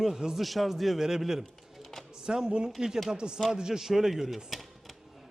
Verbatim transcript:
Hızlı şarj diye verebilirim. Sen bunun ilk etapta sadece şöyle görüyorsun.